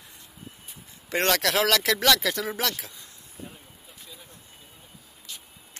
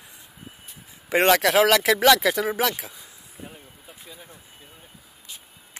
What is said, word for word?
Pero la casa blanca es blanca, esta no es blanca.